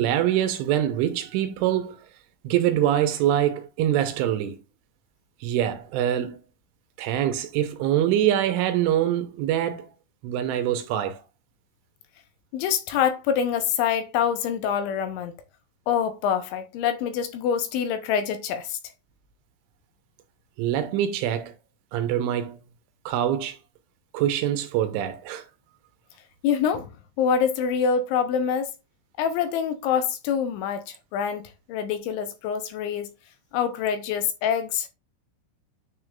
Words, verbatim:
Hilarious when rich people give advice like investorly. Yeah, well, thanks. If only I had known that when I was five. Just start putting aside one thousand dollars a month. Oh, perfect. Let me just go steal a treasure chest. Let me check under my couch cushions for that. You know what is the real problem is? Everything costs too much rent, ridiculous groceries, outrageous eggs.